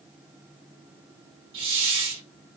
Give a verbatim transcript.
(no speech)